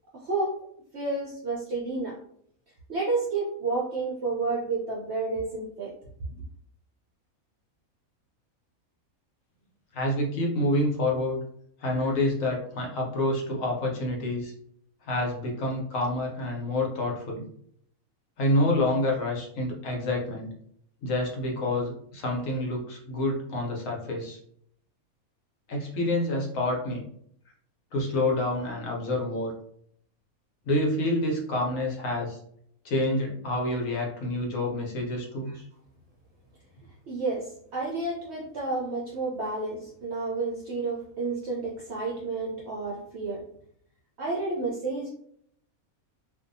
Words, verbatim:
Hope feels Vestelina. Let us keep walking forward with awareness and faith. As we keep moving forward, I notice that my approach to opportunities has become calmer and more thoughtful. I no longer rush into excitement just because something looks good on the surface. Experience has taught me to slow down and observe more. Do you feel this calmness has changed how you react to new job messages too? Yes, I react with uh, much more balance now instead of instant excitement or fear. I read a message